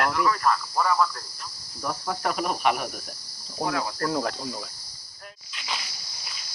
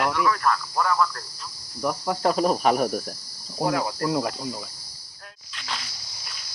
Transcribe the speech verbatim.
দশ পাঁচটা হলেও ভালো হতো স্যার। অন্য গাছ অন্য গাছ